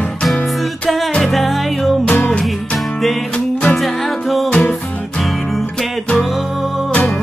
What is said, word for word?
えたい想い電話じゃ遠すぎるけど